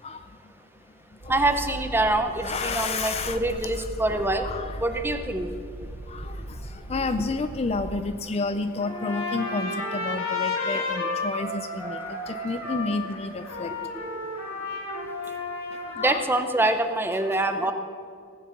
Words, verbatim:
I have seen it around. It's been on my to read list for a while. What did you think? I absolutely loved it. It's really thought-provoking concept about the regret and the choices we make. It definitely made me reflect. That sounds right up my alley. I'm